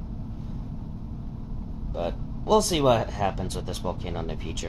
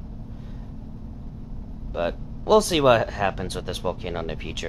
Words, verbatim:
But we'll see what happens with this volcano in the future.